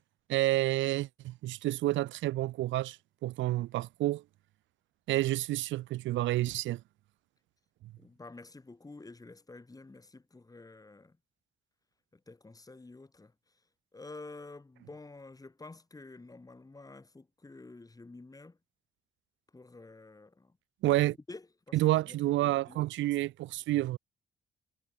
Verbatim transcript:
Et je te souhaite un très bon courage pour ton parcours et je suis sûr que tu vas réussir. Bah, merci beaucoup et je l'espère bien. Merci pour euh, tes conseils et autres. Euh, bon, je pense que normalement, il faut que je m'y mette pour euh, Ouais, étudier tu parce que dois, tu dois continuer, poursuivre.